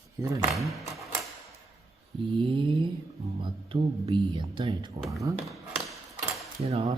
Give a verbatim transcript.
ಇದರಲ್ಲಿ ಎ ಮತ್ತು ಬಿ ಅಂತ ಇಟ್ಕೊಳ್ಳೋಣ. ಇದರ